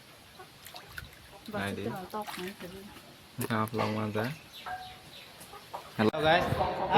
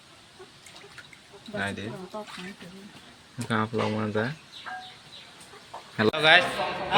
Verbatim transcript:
này đi. Hello guys.